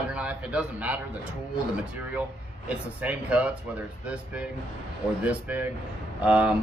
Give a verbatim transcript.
butter knife, it doesn't matter the tool, the material. It's the same cuts, whether it's this big or this big. Um,